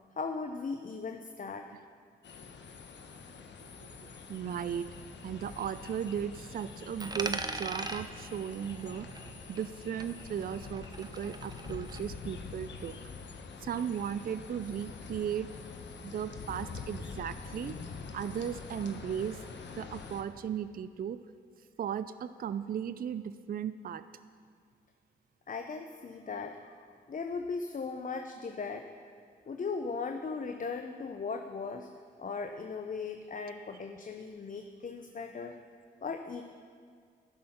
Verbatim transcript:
How would we even start? Right, and the author did such a good job of showing the different philosophical approaches people took. Some wanted to recreate the past exactly, others embraced the opportunity to forge a completely different path. I can see that there would be so much debate. Would you want to return to what was, or innovate and potentially make things better, or eat?